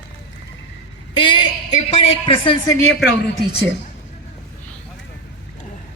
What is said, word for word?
એ એ પણ એક પ્રશંસનીય પ્રવૃત્તિ છે.